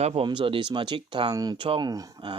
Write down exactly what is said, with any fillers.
ครับผมสวัสดีสมาชิกทางช่องอ่า